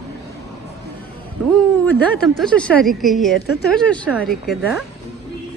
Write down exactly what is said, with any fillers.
У, да, там тоже шарики есть. Тут тоже шарики, да?